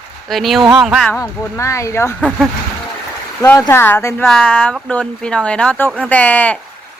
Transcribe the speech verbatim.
เอ้ยนิวห้องผ้าห้องปูนไม้เดี๋ยวรอถ่าเต็นว่าบักโดนพี่น้องเอ้ยเนาะตกตั้งแต่